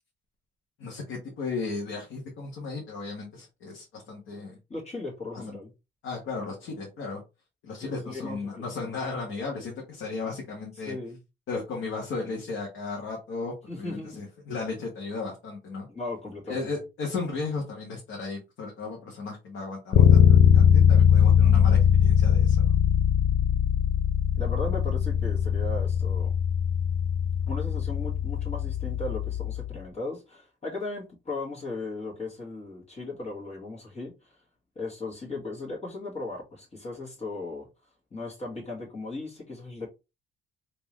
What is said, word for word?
No sé qué tipo de, de ají te consume ahí, pero obviamente es, es bastante, Los chiles, por lo bastante... general. Ah, claro, los chiles, claro. Los chiles no Sí, no, son, no son nada amigables. Siento que estaría básicamente sí. eh, con mi vaso de leche a cada rato, porque obviamente sí, la leche te ayuda bastante, ¿no? No, Es, completamente. es- es un riesgo también de estar ahí, sobre todo para personas que no aguantamos tanto el picante. También podemos tener una mala experiencia de eso, ¿no? La verdad me parece que sería esto una sensación mu- mucho más distinta a lo que estamos experimentados. Acá también probamos eh, lo que es el chile, pero lo llevamos ají. Esto sí que pues sería cuestión de probar, pues quizás esto no es tan picante como dice, quizás le